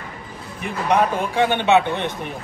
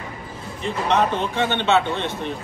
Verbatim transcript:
यो बाटो हो, कहाँ जाने बाटो हो यस्तो? यो